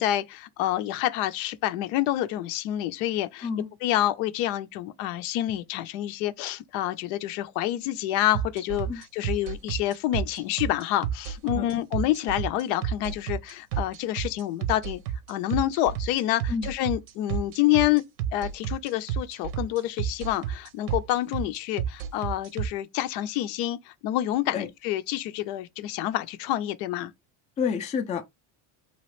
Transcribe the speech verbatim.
在呃，也害怕失败，每个人都会有这种心理，所以也也嗯。不必要为这样一种，啊，心理产生一些，啊，觉得就是怀疑自己呀，或者就嗯。就是有一些负面情绪吧哈。嗯。嗯，我们一起来聊一聊，看看就是，呃，这个事情我们到底，呃，能不能做。所以呢，就嗯。是，嗯，今天，呃，提出这个诉求，更多的是希望能够帮助你去，呃，就是加强信心，能够勇敢地对。去继续这个这个想法去创业，对吗？对，是的。